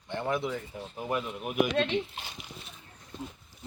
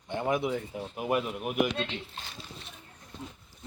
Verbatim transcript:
ভাই আমার ধরে গেছে তো ভাই ধরে ও জয় জুটি